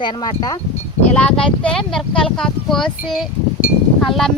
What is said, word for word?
అనమాట. ఇలాగైతే మిరపకాయలు కాకు కోసి అల్లం